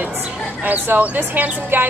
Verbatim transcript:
Uh, so this handsome guy